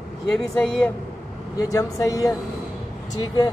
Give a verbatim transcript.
ये भी सही है, ये जंप सही है, ठीक है।